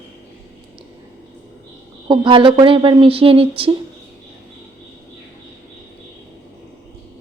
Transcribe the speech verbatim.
খুব ভালো করে এবার মিশিয়ে নিচ্ছি।